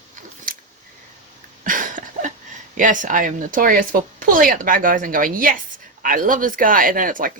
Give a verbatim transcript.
Yes, I am notorious for pulling out the bad guys and going, yes, I love this guy, and then it's like,